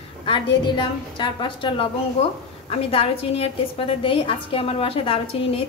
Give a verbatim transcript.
আর দিয়ে দিলাম চার পাঁচটা লবঙ্গ। আমি দারুচিনি আর তেজপাতা দেই, আজকে আমার বাসায় দারুচিনি নেই